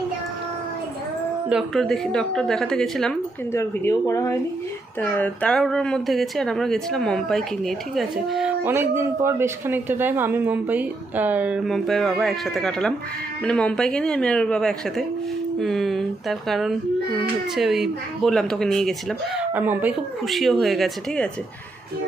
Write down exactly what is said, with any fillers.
Doctor দেখি doctor দেখাতে গেছিলাম, কিন্তু আর ভিডিও করা হয়নি। তা তাড়াহুড়োর মধ্যে গেছি, আর আমরা গেছিলাম মমপাইকে নিয়ে। ঠিক আছে, অনেক দিন পর বেশ খানিকটা টাইম আমি মমপাই আর মমপাইয়ের বাবা একসাথে কাটালাম। মানে মমপাইকে নিয়ে আমি আর ওর বাবা একসাথে। তার কারণ হচ্ছে ওই বললাম তোকে নিয়ে গেছিলাম, আর মমপাই খুব খুশিও হয়ে গেছে। ঠিক আছে,